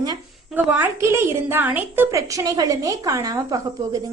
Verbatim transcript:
உங்க வாழ்க்கையில இருந்த அனைத்து பிரச்சனைகளுமே காணாம போக போகுதுங்க.